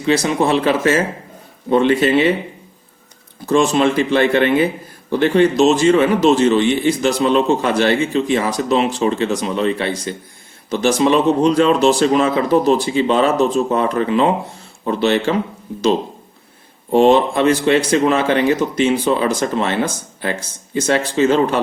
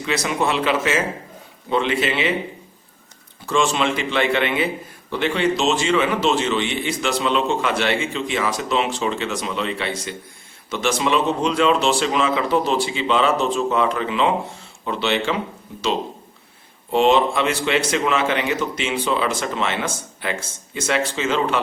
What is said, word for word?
Equation को हल करते हैं और लिखेंगे, क्रॉस मल्टीप्लाई करेंगे तो देखो ये दो जीरो है ना, दो जीरो ये इस दशमलव को खा जाएगी क्योंकि यहां से दो अंक छोड़ के दशमलव इकाई से, तो दशमलव को भूल जाओ और दो से गुणा कर दो, दो छह की बारह, दो चौको आठ और एक नौ और दो एकम दो। और अब इसको एक से गुणा करेंगे तो तीन सौ अड़सठ माइनस एक्स, इस एक्स को इधर उठा